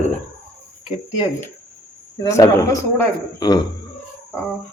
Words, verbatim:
கெட்டியாக இருக்கு. இதெல்லாம் ரொம்ப சூடாக இருக்குது.